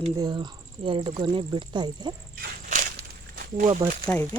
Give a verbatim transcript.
ಒಂದು ಎರಡು ಗೊನೆ ಬಿಡ್ತಾ ಇದೆ, ಹೂವು ಬರ್ತಾ ಇದೆ.